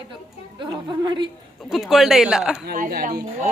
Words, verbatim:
ಕುತ್ಕೊಳ್ದೇ ಇಲ್ಲ.